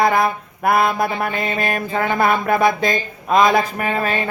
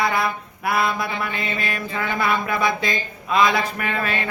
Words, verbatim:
रामदमने मे शरणमहं प्रपद्ये आलक्ष्मेण मे